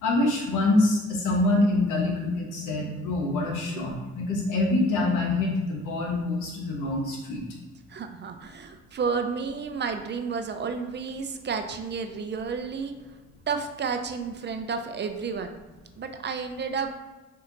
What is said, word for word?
I wish once someone in gully cricket said, Bro, what a shot, because every time I hit, the ball goes to the wrong street. For me, my dream was always catching a really tough catch in front of everyone. But I ended up